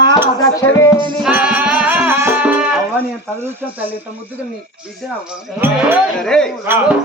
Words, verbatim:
అవ్వ నేను తల చూసిన తల్లి ఇంత ముద్దుగా నీ బిడ్డ అవ్వ